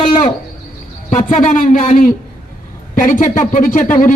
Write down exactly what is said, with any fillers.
పచ్చదనం కానీ తడి చెత్త పొడి చెత్త